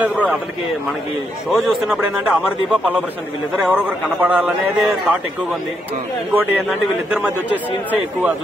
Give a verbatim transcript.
అసలుకి మనకి షో చూస్తున్నప్పుడు ఏంటంటే అమర్దీప పల్లవ ప్రశాంత్ వీళ్ళిద్దరు ఎవరొకరు కనపడాలనేదే థాట్ ఎక్కువగా ఉంది. ఇంకోటి ఏంటంటే వీళ్ళిద్దరి మధ్య వచ్చే సీన్సే ఎక్కువ